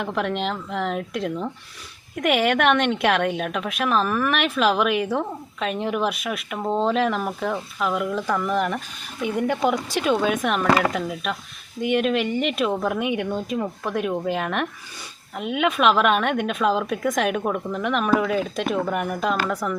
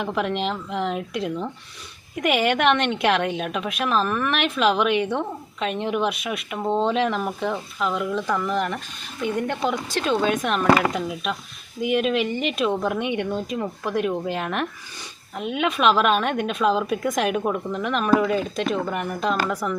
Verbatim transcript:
എന്നൊക്കെ പറഞ്ഞ് ഇട്ടിരുന്നു. ഇത് ഏതാണെന്ന് എനിക്കറിയില്ല കേട്ടോ. പക്ഷെ നന്നായി ഫ്ലവർ ചെയ്തു. കഴിഞ്ഞൊരു വർഷം ഇഷ്ടംപോലെ നമുക്ക് ഫ്ലവറുകൾ തന്നതാണ്. അപ്പോൾ ഇതിൻ്റെ കുറച്ച് ട്യൂബേഴ്സ് നമ്മുടെ അടുത്തുണ്ട് കേട്ടോ. ഇത് ഈ ഒരു വലിയ ട്യൂബറിന് ഇരുന്നൂറ്റി മുപ്പത് രൂപയാണ്. നല്ല ഫ്ലവറാണ്. ഇതിൻ്റെ ഫ്ലവർ പിക്ക് സൈഡ് കൊടുക്കുന്നുണ്ട്. നമ്മളിവിടെ എടുത്ത ട്യൂബറാണ് കേട്ടോ. നമ്മുടെ സ്വന്തം